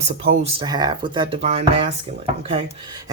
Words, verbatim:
supposed to have with that divine masculine, okay?